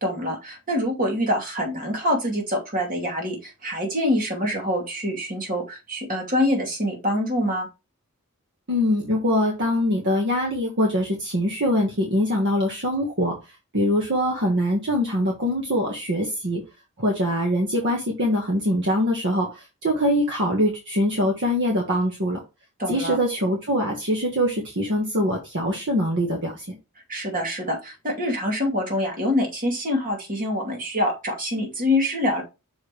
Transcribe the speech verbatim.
懂了。那如果遇到很难靠自己走出来的压力，还建议什么时候去寻求寻呃专业的心理帮助吗？嗯，如果当你的压力或者是情绪问题影响到了生活，比如说很难正常的工作、学习，或者啊人际关系变得很紧张的时候，就可以考虑寻求专业的帮助了。及时的懂了。求助啊，其实就是提升自我调试能力的表现。是的，是的。那日常生活中呀，有哪些信号提醒我们需要找心理咨询师聊